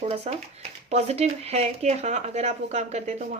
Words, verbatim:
थोड़ा सा पॉजिटिव है कि हाँ अगर आप वो काम करते हैं तो वहाँ